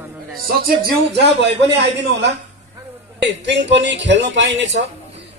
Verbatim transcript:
सक्षेपज्यू जहाँ भए पनि आइदिनु होला। पिङ पनि खेल्न पाइनेछ।